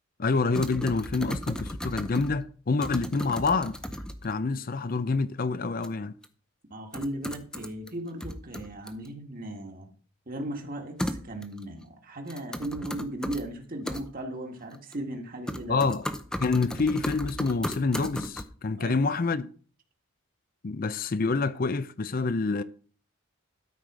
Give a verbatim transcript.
ايوه رهيبه جدا، والفيلم اصلا قصته كانت جامده، هما الاتنين مع بعض كانوا عاملين الصراحه دور جامد قوي قوي قوي يعني. ما هو خلي بالك آه، في برضك آه، عاملين آه، غير مشروع اكس كان آه، حاجة فيلم برضه جديد. انا شفت البرومو بتاع اللي هو مش عارف سيفن حاجة كده. اه كان في فيلم اسمه سيفن دوجز، كان كريم واحمد، بس بيقول لك وقف بسبب